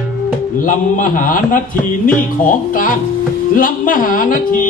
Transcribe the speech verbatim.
ลำมหานาทีนี่ของกลางลำมหานาที